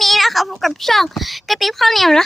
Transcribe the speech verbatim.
นี้นะคะพบกับช่องกระติบข้าวเหนียวนะ